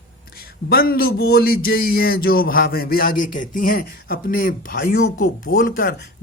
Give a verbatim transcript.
बंधु बोली जइए जो भावें। वे आगे कहती हैं अपने भाइयों को बोलकर